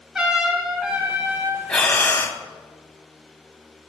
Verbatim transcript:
(no speech)